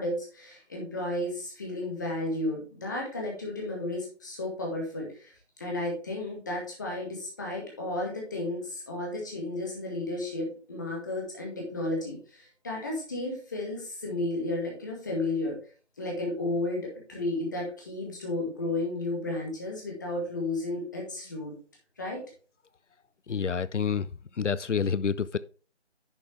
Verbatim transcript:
its employees feeling valued. That collectivity memory is so powerful. And I think that's why, despite all the things, all the changes in the leadership, markets, and technology, Tata still feels familiar, like, you know, familiar, like an old tree that keeps do- growing new branches without losing its root, right? Yeah, I think that's really beautiful